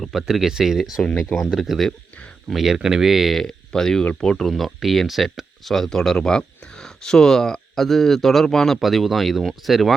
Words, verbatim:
ஒரு பத்திரிகை செய்தி. ஸோ இன்றைக்கி வந்திருக்குது. நம்ம ஏற்கனவே பதிவுகள் போட்டிருந்தோம் டிஎன் செட். ஸோ அது தொடர்பாக ஸோ அது தொடர்பான பதிவு தான் இதுவும். சரி வாங்க